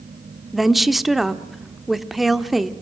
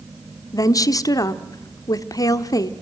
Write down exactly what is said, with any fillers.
Then she stood up with pale face